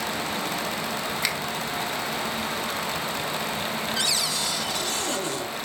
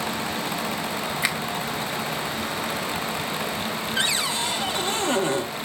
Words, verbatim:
(no speech)